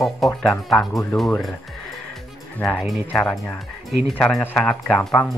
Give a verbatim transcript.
kokoh dan tangguh lur. Nah ini caranya, ini caranya sangat gampang,